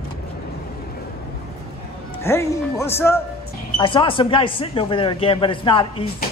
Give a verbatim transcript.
Hey, what's up? I saw some guy sitting over there again, but it's not, he's